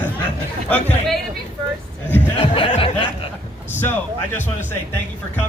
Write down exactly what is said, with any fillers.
Okay. Way to be first. So I just want to say thank you for coming.